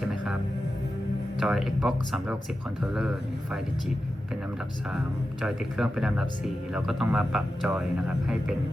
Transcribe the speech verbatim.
ใช่ไหมครับจอย Xbox สามร้อยหกสิบ Controller ไฟล์ดิจิตเป็นลำดับสามจอยติดเครื่องเป็นลำดับสี่เราก็ต้องมาปรับจอยนะครับให้เป็น